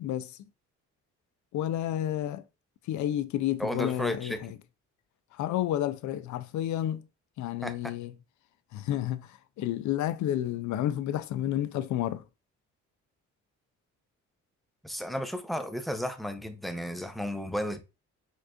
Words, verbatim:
بس. ولا في اي كرياتيف هو ده ولا الفرايد اي تشيكن. حاجه. حر- هو ده الفرق حرفيا يعني. الاكل اللي بعمله في البيت احسن منه مية الف مره. بس انا بشوف عربيتها زحمه جدا، يعني زحمه مبالغ